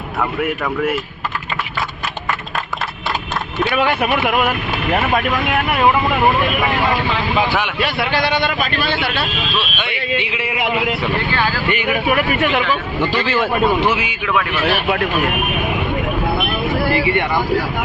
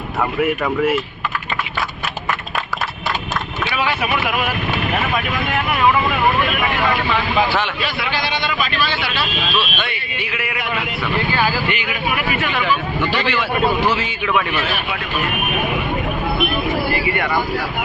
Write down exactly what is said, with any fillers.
थांबरे थांबरे इकडे बघा समोर सर्व यानं पाठीमागे या ना एवढा मोठा रोड चला या सरका जरा जरा पाठीमागे सरका इकडे इकडे इकडे थोडं पीछे सरका तू भी तू भी इकडे पाठीमागे पाठीमागे किती आराम